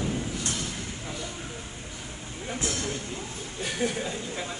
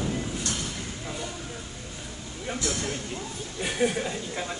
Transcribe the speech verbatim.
Ini kan biasa ini. Ikan